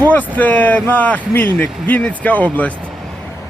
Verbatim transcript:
Пост на Хмільник, Вінницька область.